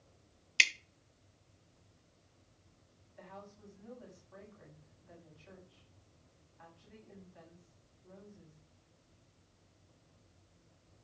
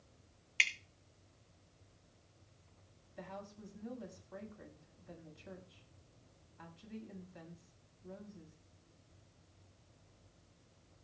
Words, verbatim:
The house was no less fragrant than the church. After the incense, roses.